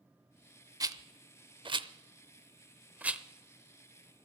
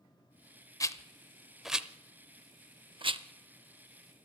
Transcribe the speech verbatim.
(no speech)